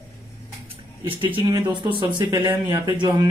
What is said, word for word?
stitching में दोस्तों सबसे पहले हम यहाँ पे जो हमने